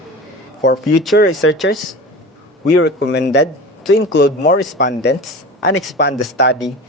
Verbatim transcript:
For future researchers, we recommended to include more respondents and expand the study